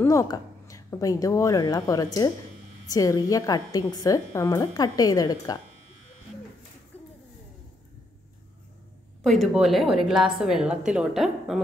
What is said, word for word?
നോക്കാം. അപ്പോൾ ഇതുപോലുള്ള കുറച്ച് ചെറിയ കട്ടിങ്സ് നമ്മൾ കട്ട് ചെയ്തെടുക്കുക. അപ്പോൾ ഇതുപോലെ ഒരു ഗ്ലാസ് വെള്ളത്തിലോട്ട് നമുക്ക്